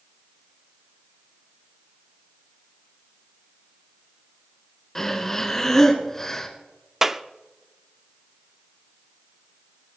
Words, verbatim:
(no speech)